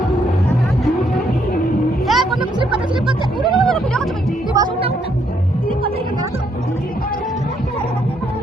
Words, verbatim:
Eh, pada selip, pada selip kan. Udah, udah, udah, video aku coba. Di bawah udah, udah. Ini pada ikan tuh.